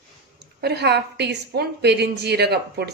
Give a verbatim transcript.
ഒരു half teaspoon പെരിഞ്ജീരകം പൊടി